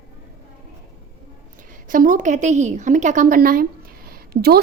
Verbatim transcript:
समरूप कहते ही हमें क्या काम करना है, जो